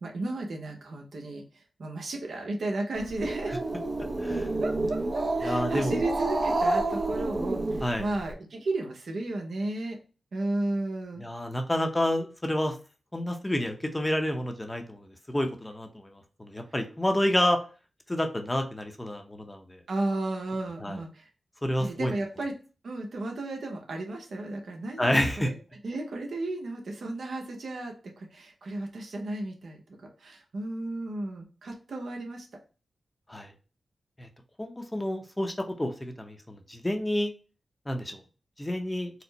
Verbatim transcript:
ま、今までなんかほんとに、ま、まっしぐらみたいな感じでああ、でも走り続けたところを、はい。まあ、息切れもするよね。うーん。いや、なかなかそれは、そんなすぐには受け止められるものじゃないと思うので、すごいことだなと思います。そのやっぱり戸惑いが普通だったら長くなりそうなものなので。ああ、はい。うんうん。え、それはすでごいと思います。もやっぱり、うん、戸惑いでもありましたよ。だから「何？はい。これ、え、これでいいの？」って、「そんなはずじゃ」って、「これこれ私じゃないみたい」とか、うーん、葛藤はありました。はい。えっと、今後その、そうしたことを防ぐために、その事前に、なんでしょう、事前に